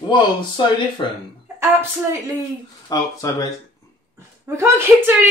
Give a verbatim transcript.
Whoa, so different. Absolutely. Oh, sideways. We can't keep doing it.